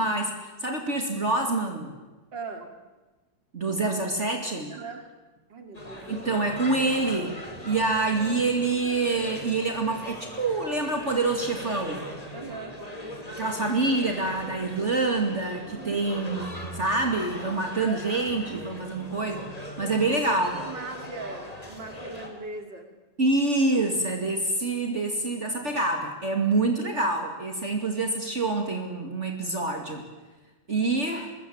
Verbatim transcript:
Mas, sabe o Pierce Brosnan? Ah. Do zero zero sete? Ah. Então, é com ele. E aí ele, e ele é, uma, é tipo, lembra o Poderoso Chefão? Aquelas famílias da, da Irlanda que tem, sabe? Vão matando gente, vão fazendo coisa. Mas é bem legal. Máfia, máfia irlandesa. Isso, é desse, desse, dessa pegada. É muito legal. Esse aí, inclusive, assisti ontem um, um episódio. E...